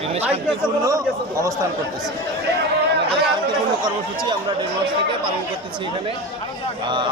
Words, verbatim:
শান্তিপূর্ণ অবস্থান করতেছি। আমাদের শান্তিপূর্ণ কর্মসূচি আমরা দেড় মাস থেকে পালন করতেছি এখানে।